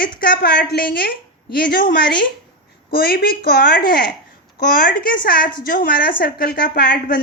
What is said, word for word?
With का part लेंगे। ये जो हमारी कोई भी कॉर्ड है, कॉर्ड के साथ जो हमारा सर्कल का पार्ट बन